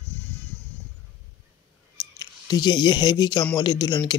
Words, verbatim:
ठीक है, ये हैवी काम वाले दुल्हन के